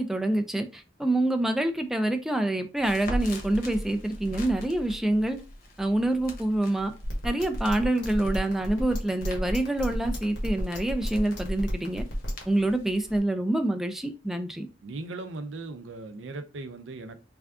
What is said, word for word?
தொடங்குச்சு. இப்ப உங்க மகள்கிட்ட வரைக்கும் அத எப்படி அழகா நீங்க கொண்டு போய் சேர்த்துருக்கீங்கன்னு நெறைய விஷயங்கள் அ உணர்வு பூர்வமா, நெறைய பாடல்களோட அந்த அனுபவத்துல வரிகளோடலாம் சேர்த்து நெறைய விஷயங்கள் பகிர்ந்துக்கிட்டீங்க. உங்களோட பேசினதுல ரொம்ப மகிழ்ச்சி. நன்றி. நீங்களும் வந்து உங்க நேரத்தை வந்து எனக்கு